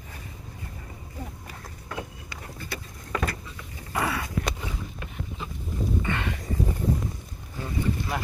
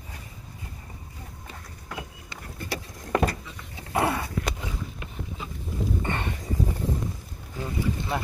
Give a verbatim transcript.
Nah.